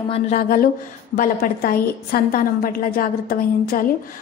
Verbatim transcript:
అనురాగాలు బలపడతాయి. సంతానం పట్ల జాగ్రత్త వహించాలి.